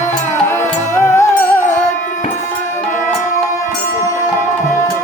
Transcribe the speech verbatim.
(no speech)